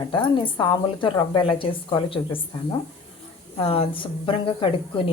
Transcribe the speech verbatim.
నేను సాములతో రవ్వ ఎలా చేసుకోవాలో చూపిస్తాను. శుభ్రంగా కడుక్కొని